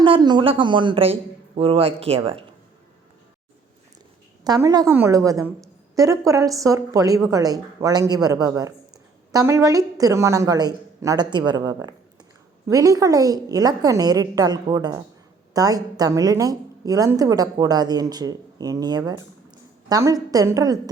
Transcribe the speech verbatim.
நூலகம் ஒன்றை உருவாக்கியவர். தமிழகம் முழுவதும் திருக்குறள் சொற்பொழிவுகளை வழங்கி வருபவர். தமிழ் வழி திருமணங்களை நடத்தி வருபவர். விழிகளை இழக்க நேரிட்டால் கூட தாய் தமிழினை இழந்துவிடக்கூடாது என்று எண்ணியவர். தமிழ் தென்றல்